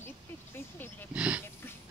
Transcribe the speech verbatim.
Lip, lip, lip, lip, lip, lip.